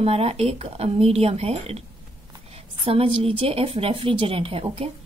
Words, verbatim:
हमारा एक मीडियम है, समझ लीजिए एफ रेफ्रिजरेंट है। ओके,